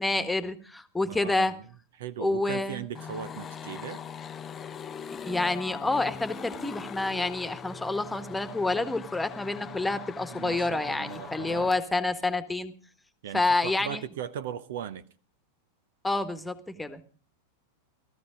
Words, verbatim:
نائر وكده. حلو، وكان في عندِك خواتم كتيرة؟ ويعني آه، إحنا بالترتيب، إحنا يعني إحنا ما شاء الله خمس بنات وولد، والفروقات ما بيننا كلّها بتبقى صغيّرة يعني، فاللي هو سَنة، سنتين، يعني في فيعني تقديراتِك يعتبروا إخوانِك. آه بالضبط كده.